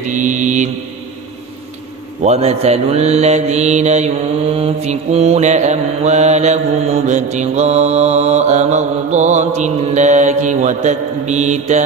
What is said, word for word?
ومثل الذين ينفقون أموالهم ابتغاء مرضات الله وتثبيتا